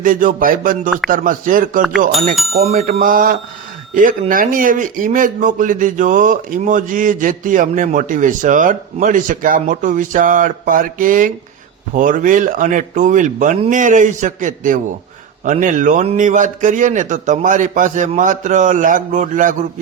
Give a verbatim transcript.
દેજો, ભાઈબંધ દોસ્તારમાં શેર કરજો અને કોમેન્ટમાં એક નાની એવી ઇમેજ મોકલી દેજો ઇમોજી, જેથી અમને મોટિવેશન મળી શકે. આ મોટું વિશાળ પાર્કિંગ ફોર વ્હીલ અને ટુ વ્હીલ બંને રહી શકે તેવો. અને લોનની વાત કરીએ ને તો તમારી પાસે માત્ર લાખ દોઢ લાખ રૂપિયા